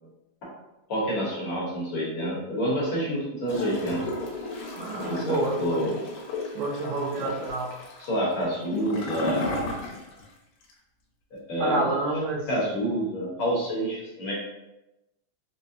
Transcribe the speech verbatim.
rock nacional dos anos oitenta. Eu gosto bastante de música dos anos oitenta. Música do... Rock and roll nacional. Sei lá, Cazuza... É, Paralamas. Cazuza, Paulo Seixas também.